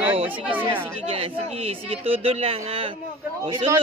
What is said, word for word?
Oh, sige, sige, sige, sige, sige, todo lang ha. O, sunod.